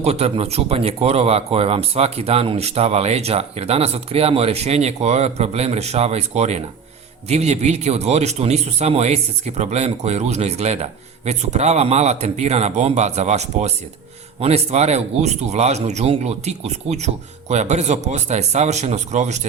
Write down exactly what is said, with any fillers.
Mukotrpno čupanje korova koje vam svaki dan uništava leđa, jer danas otkrivamo rješenje koje ovaj problem rješava iz korijena. Divlje biljke u dvorištu nisu samo estetski problem koji ružno izgleda, već su prava mala tempirana bomba za vaš posjed. One stvaraju gustu, vlažnu džunglu tik uz kuću koja brzo postaje savršeno skrovište